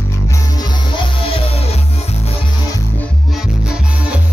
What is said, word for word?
(no speech)